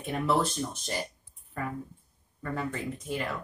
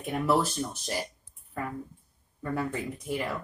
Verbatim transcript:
an emotional shit from Remembering Potato.